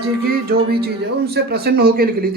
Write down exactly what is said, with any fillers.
जी की जो भी चीज़ है उनसे प्रसन्न होकर निकली थी।